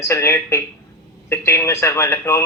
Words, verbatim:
Sir late गई। फिर train में सर मैं लखनऊ